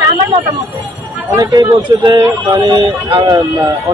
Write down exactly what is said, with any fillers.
আমার মতামত অনেকেই বলছে যে মানে